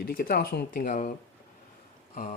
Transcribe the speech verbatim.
Jadi kita langsung tinggal uh,